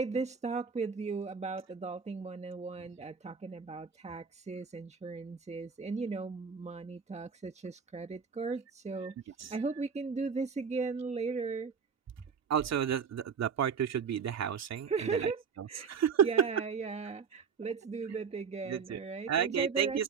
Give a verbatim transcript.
This talk with you about adulting one on one, uh, talking about taxes, insurances, and you know, money talk such as credit cards. So I Yes. hope we can do this again later. Also, the, the the part two should be the housing and the life skills. Yeah, yeah. Let's do that again. That's All it. right. Okay, Enjoy the thank you rest.